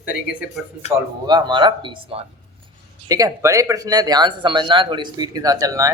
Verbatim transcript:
इस तरीके से प्रश्न सॉल्व होगा हमारा बीस मार्क। ठीक है, बड़े प्रश्न है, ध्यान से समझना है, थोड़ी स्पीड के साथ चलना है।